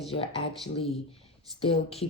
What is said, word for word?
you're actually still keeping